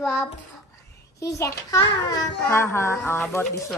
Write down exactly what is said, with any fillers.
He said, ha ha ha ha. How about this one?